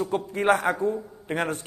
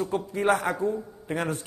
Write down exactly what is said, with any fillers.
Cukupilah aku dengan rezeki